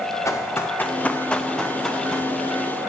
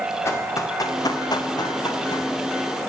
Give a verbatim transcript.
(no speech)